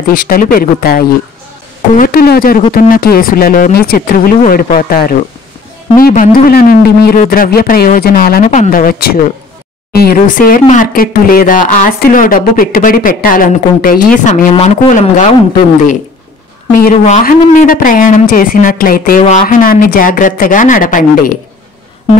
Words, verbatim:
ప్రతిష్టలు పెరుగుతాయి. కోర్టులో జరుగుతున్న కేసులలో మీ శత్రువులు ఓడిపోతారు. మీ బంధువుల నుండి మీరు ద్రవ్య ప్రయోజనాలను పొందవచ్చు. మీరు షేర్ మార్కెట్ లేదా ఆస్తిలో డబ్బు పెట్టుబడి పెట్టాలనుకుంటే ఈ సమయం అనుకూలంగా ఉంటుంది. మీరు వాహనం మీద ప్రయాణం చేసినట్లయితే వాహనాన్ని జాగ్రత్తగా నడపండి.